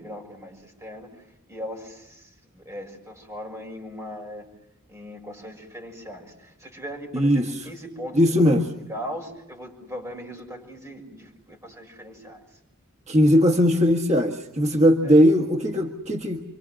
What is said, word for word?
integral que é mais externa, e ela é, se transforma em, uma, em equações diferenciais. Se eu tiver ali, por Isso. exemplo, quinze pontos Isso mesmo. de Gauss, eu vou, vai me resultar quinze equações diferenciais. quinze equações diferenciais. Que você vai, é. Daí, o que, que, que